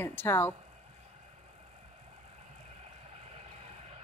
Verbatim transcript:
Can't tell.